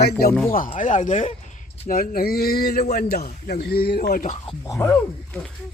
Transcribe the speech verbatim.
Ay, puno. Ay, ayan eh. Nangihiliwan na. Nangihiliwan na.